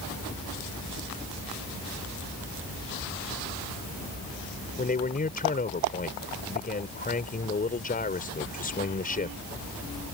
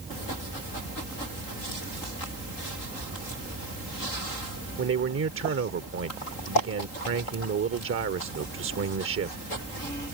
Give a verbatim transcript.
When they were near turnover point, he began cranking the little gyroscope to swing the ship.